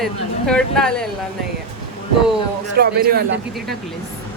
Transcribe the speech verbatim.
Third ना आलेला नाहीये तो स्ट्रॉबेरी वाला. किती टाकलेस?